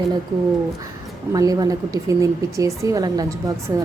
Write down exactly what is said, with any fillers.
వాళ్ళకు మళ్ళీ వాళ్ళకు టిఫిన్ తినిపించేసి వాళ్ళకి లంచ్ బాక్స్